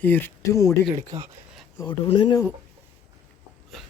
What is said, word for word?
ഇരുട്ട് മൂടി കിടക്കുക. അതുകൊണ്ട് തന്നെ